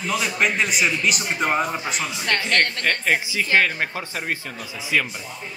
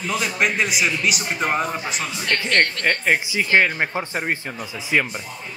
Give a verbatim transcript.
No depende del servicio que te va a dar la persona. Exige el mejor servicio, entonces, siempre.